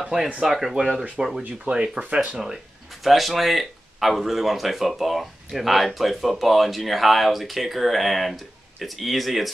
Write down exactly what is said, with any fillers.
Playing soccer, what other sport would you play professionally? Professionally, I would really want to play football. Yeah, I played football in junior high. I was a kicker, and it's easy. It's